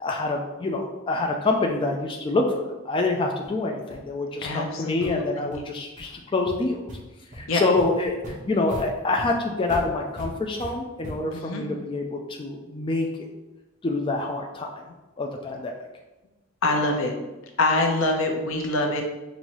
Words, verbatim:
I had a, you know, I had a company that I used to look for. I didn't have to do anything. They would just come to me, and then I would just used to close deals. Yeah. So, it, you know, I, I had to get out of my comfort zone in order for mm-hmm. me to be able to make it through that hard time of the pandemic. I love it. I love it. We love it.